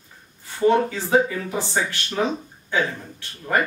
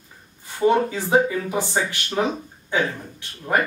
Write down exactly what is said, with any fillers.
four is the intersectional element, right?